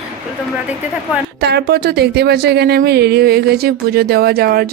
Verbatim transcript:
তো তোমরা দেখতে থাকো। তারপর তো দেখতে পাচ্ছ এখানে আমি রেডি হয়ে গেছি পুজো দেওয়া যাওয়ার